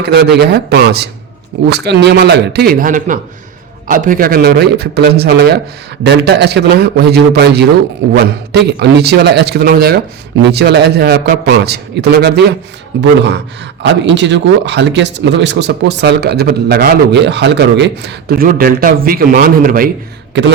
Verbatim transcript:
कितना दिया गया है पाँच, उसका नियम अलग है, ठीक है, ध्यान रखना। अब फिर क्या करना भाई, फिर प्लस निशान लगा, डेल्टा एच कितना है वही जीरो पॉइंट जीरो वन, ठीक है, और नीचे वाला एच कितना हो जाएगा, नीचे वाला एच है आपका पाँच, इतना कर दिया बोल। हाँ, अब इन चीज़ों को हल्के मतलब इसको सपोज साल का जब लगा लोगे हल करोगे तो जो डेल्टा वी का मान है मेरे भाई कितना